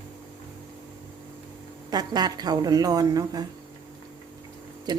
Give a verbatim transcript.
ตักราดเข่าร้อนๆเนาะค่ะจะ